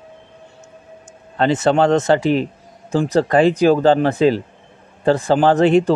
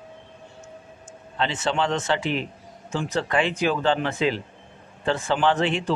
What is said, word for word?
आणि समाजासाठी तुमचं काहीच योगदान नसेल तर समाजही तुम